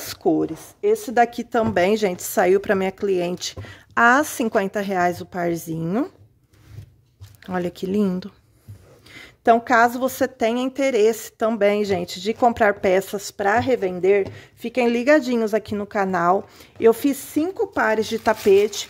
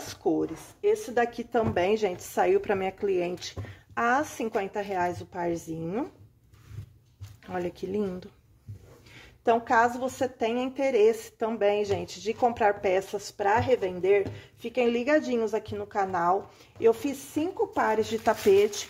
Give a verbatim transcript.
cores. Esse daqui também, gente, saiu pra minha cliente a cinquenta reais o parzinho. Olha que lindo. Então, caso você tenha interesse também, gente, de comprar peças para revender, fiquem ligadinhos aqui no canal. Eu fiz cinco pares de tapete